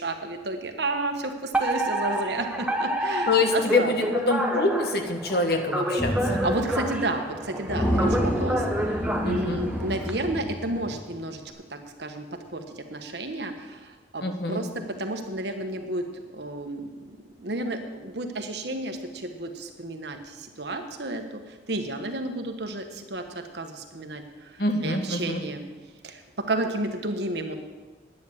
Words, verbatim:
страха. В итоге: "А, всё впустую, всё зазря". То есть тебе будет потом трудно с этим человеком общаться? А вот, кстати, да, вот, кстати, да, хороший вопрос. Мгм. Наверно, это может немножечко, так скажем, подпортить отношения. А, Мгм. просто потому что, наверно, мне будет, эм, наверно, будет ощущение, что человек будет вспоминать ситуацию эту. Да и я, наверно, буду тоже ситуацию отказа вспоминать при Мгм, мгм. общении. Пока какими-то другими ему